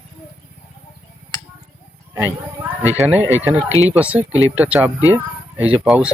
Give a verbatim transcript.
এই এইখানে এইখানে ক্লিপ আছে, ক্লিপটা চাপ দিয়ে এই যে পাউচ